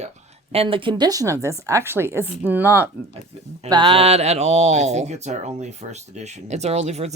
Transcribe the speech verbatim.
Yeah. And the condition of this actually is not th- bad at all. I think it's our only first edition. It's our only first